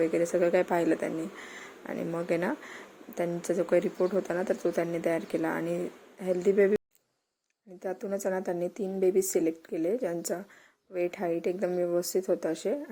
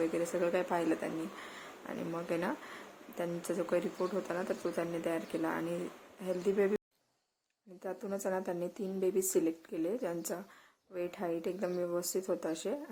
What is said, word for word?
वगैरे सगळं काय पाहिलं त्यांनी आणि मग आहे ना त्यांचा जो काही रिपोर्ट होता ना तर तो त्यांनी तयार केला आणि हेल्दी बेबी त्यातूनच ना त्यांनी तीन बेबी सिलेक्ट केले ज्यांचा वेट हाईट एकदम व्यवस्थित होता असे